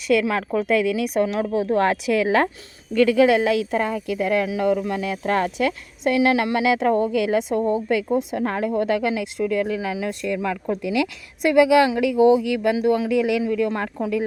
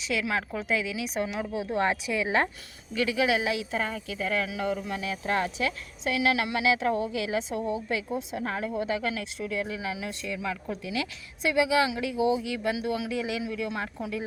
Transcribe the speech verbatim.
Share ಮಾಡ್ಕೊಳ್ತಾ ಇದ್ದೀನಿ. So ನೋಡ್ಬೋದು ಆಚೆ ಎಲ್ಲ ಗಿಡಗಳೆಲ್ಲ ಈ ಥರ ಹಾಕಿದ್ದಾರೆ ಅಣ್ಣವ್ರ ಮನೆ ಹತ್ರ ಆಚೆ. ಸೊ ಇನ್ನು ನಮ್ಮ ಮನೆ ಹತ್ರ ಹೋಗೇ ಇಲ್ಲ, ಸೊ ಹೋಗಬೇಕು. ಸೊ ನಾಳೆ ಹೋದಾಗ ನೆಕ್ಸ್ಟ್ ವೀಡಿಯೋಲಿ ನಾನು ಶೇರ್ ಮಾಡ್ಕೊಳ್ತೀನಿ. ಸೊ ಇವಾಗ ಅಂಗಡಿಗೆ ಹೋಗಿ ಬಂದು ಅಂಗಡಿಯಲ್ಲಿ ಏನು ವೀಡಿಯೋ ಮಾಡ್ಕೊಂಡಿಲ್ಲ.